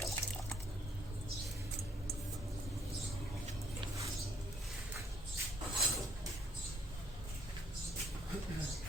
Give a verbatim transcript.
(no speech)